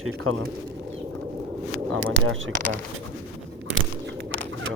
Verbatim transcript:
Şey kalın. Ama gerçekten